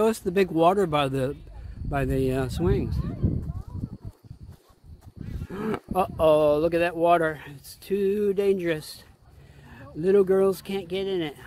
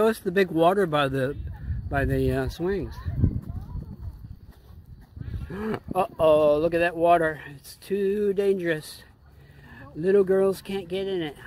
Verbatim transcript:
Notice the big water by the by the uh, swings. Uh-oh, look at that water. It's too dangerous. Little girls can't get in it.